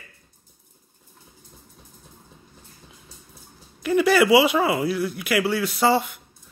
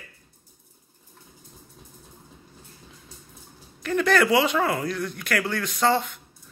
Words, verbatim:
Get in the bed, boy. What's wrong? You, you can't believe it's soft?